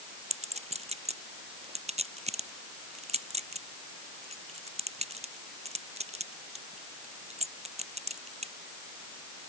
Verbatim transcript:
(no speech)